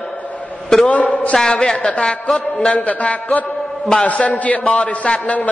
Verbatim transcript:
Pro xa vẹ tật tha cốt nâng tật tha cốt bảo sân chia bò để sạt nâng